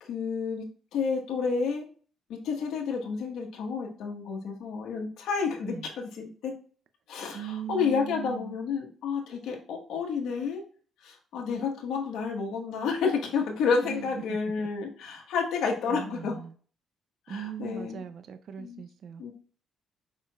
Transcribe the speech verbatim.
그 밑에 또래의 밑에 세대들의 동생들이 경험했던 것에서 이런 차이가 네. 느껴질 때 어 그 이야기하다 음. 보면은 '아 되게 어 어리네. 아 내가 그만큼 나이를 먹었나?' 이렇게 막 그런 생각을 할 때가 아. 있더라고요. 음 네. 맞아요, 맞아요. 그럴 수 음 있어요. 음.